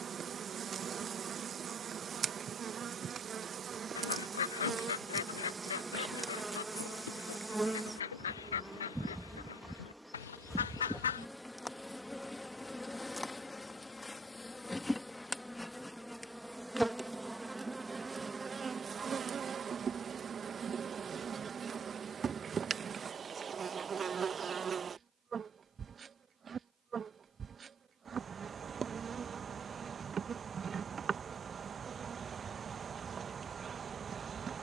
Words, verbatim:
(no speech)